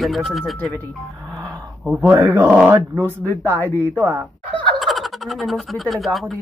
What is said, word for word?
Gender sensitivity. Oh my God! Nosebleed tayo dito ah. Nanosebleed talaga ako dito.